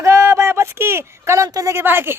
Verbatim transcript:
ग बाया बच की कलम तर लगे बाकी